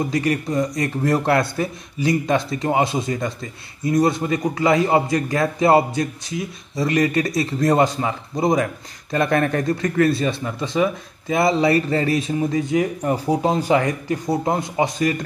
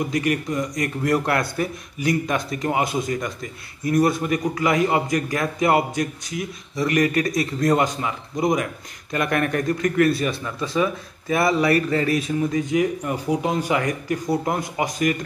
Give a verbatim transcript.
देखील एक एक वेव्ह काय असते लिंक्ड असते किंवा असोसिएट असते। युनिवर्समध्ये कुठलाही ऑब्जेक्ट घ्या त्या ऑब्जेक्टशी रिलेटेड एक वेव्ह असणार, बरोबर आहे, त्याला काही ना काहीतरी फ्रिक्वेन्सी असणार। तसं त्या लाईट रेडिएशनमध्ये जे फोटॉन्स आहेत ते फोटॉन्स ऑसिलेटरी